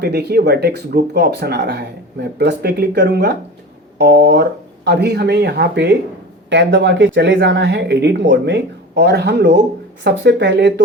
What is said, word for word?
पे देखिए vertex group का ऑप्शन आ रहा है, मैं प्लस पे क्लिक करूंगा और अभी हमें यहाँ पे टैब दबा के चले जाना है एडिट मोड में। और हम लोग सबसे पहले तो